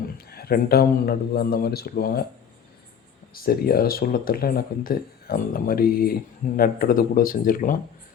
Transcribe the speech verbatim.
ரெண்டாம் நடுவு அந்த மாதிரி சொல்லுவாங்க. சரியாக சொல்ல தெரியல எனக்கு வந்து. அந்த மாதிரி நட்டுறது கூட செஞ்சுருக்கலாம்.